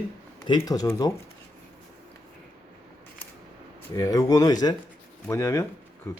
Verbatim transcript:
데이터 전송. 예, 이거는 이제 뭐냐면 그